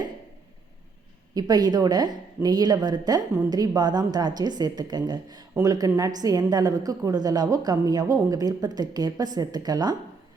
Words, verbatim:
இப்போ இதோட நெய்யில் வறுத்த முந்திரி பாதாம் திராட்சையை சேர்த்துக்கங்க. உங்களுக்கு நட்ஸ் எந்த அளவுக்கு கூடுதலாகவோ கம்மியாகவோ உங்கள் விருப்பத்துக்கேற்ப சேர்த்துக்கலாம்.